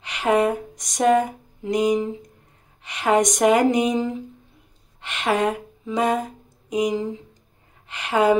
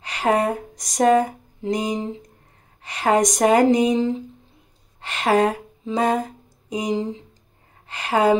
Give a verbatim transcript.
حسن حسن حمإ حم